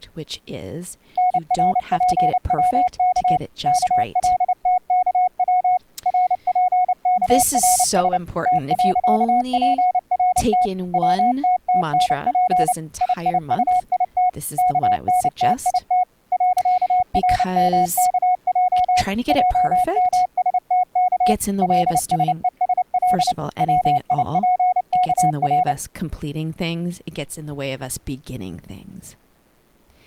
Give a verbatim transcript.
which is you don't have to get it perfect to get it just right. This is so important. If you only take in one mantra for this entire month, this is the one I would suggest, because trying to get it perfect gets in the way of us doing, first of all, anything at all. It gets in the way of us completing things. It gets in the way of us beginning things.